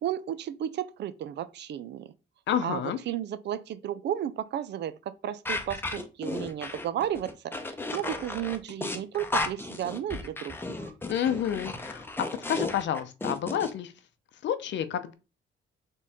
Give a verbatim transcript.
Он учит быть открытым в общении. А вот Ага. фильм "Заплати другому" показывает, как простые поступки и умение договариваться могут изменить жизнь не только для себя, но и для других. Мгм. А подскажи, пожалуйста, а бывают ли случаи, когда